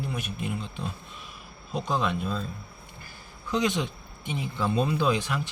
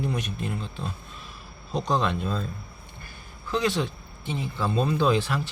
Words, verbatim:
런닝머신 뛰는 것도 효과가 안 좋아요. 흙에서 뛰니까 몸도 상처